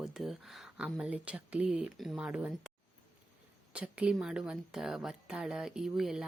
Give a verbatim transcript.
ಆಮೇಲೆ ಚಕ್ಲಿ ಮಾಡುವಂಥ ಚಕ್ಲಿ ಮಾಡುವಂಥ ಒತ್ತಾಳ ಇವು ಎಲ್ಲ